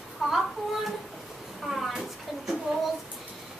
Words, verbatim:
Hawthorne Ponds controls